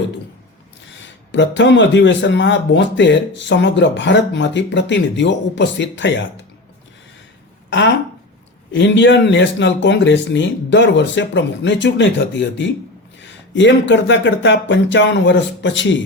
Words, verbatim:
હતું. પ્રથમ અધિવેશનમાં બોતેર સમગ્ર ભારતમાંથી પ્રતિનિધિઓ ઉપસ્થિત થયા હતા. આ ઇન્ડિયન નેશનલ કોંગ્રેસની દર વર્ષે પ્રમુખની ચૂંટણી થતી હતી. એમ કરતાં કરતાં પંચાવન વર્ષ પછી